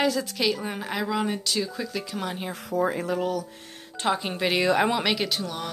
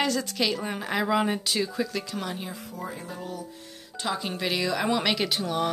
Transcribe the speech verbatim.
Guys, it's Caitlin. I wanted to quickly come on here for a little talking video. I won't make it too long.